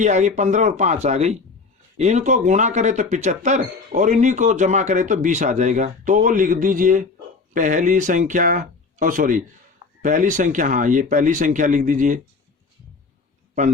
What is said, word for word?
ये आ गई पंद्रह और पाँच आ गई, इनको गुणा करें तो पिचहत्तर और इन्हीं को जमा करें तो बीस आ जाएगा। तो लिख दीजिए पहली संख्या, और सॉरी पहली संख्या, हाँ ये पहली संख्या लिख दीजिए